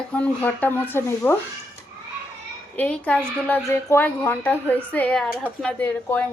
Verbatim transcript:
এখন ঘরটা মুছে নিব। এই কাজগুলো যে কয়েক ঘন্টা হয়েছে আর আপনাদের কয়েক